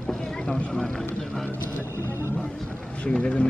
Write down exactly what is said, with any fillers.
Tamam şimdi. Şu güzel